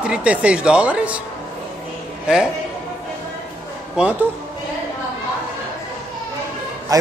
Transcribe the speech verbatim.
trinta e seis dólares? É? Quanto?